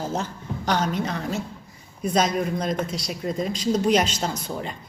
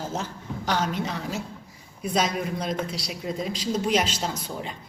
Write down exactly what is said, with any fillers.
Allah. Amin amin. Güzel yorumlara da teşekkür ederim. Şimdi bu yaştan sonra